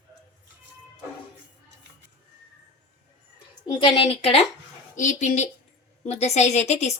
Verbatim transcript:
ఇంకా నేను ఇక్కడ ఈ పిండి ముద్ద సైజ్ అయితే తీసుకు